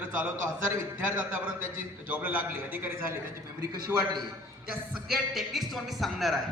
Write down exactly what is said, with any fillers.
चालवतो, हजारो विद्यार्थी आतापर्यंत त्यांची जॉबला लागले, अधिकारी झाले, त्यांची मेमरी कशी वाढली, त्या सगळ्या टेक्निक्स तुम्हाला मी सांगणार आहे.